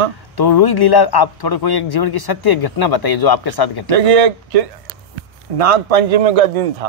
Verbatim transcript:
तो वही लीला आप थोड़ा कोई एक जीवन की सत्य घटना बताइए जो आपके साथ घटी। देखिए नाग पंचमी का दिन था,